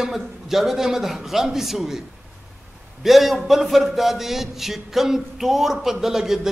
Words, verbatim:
جاوید احمد غامدي سوې بیا یو بل فرق دا دی چې کم تور په دلګې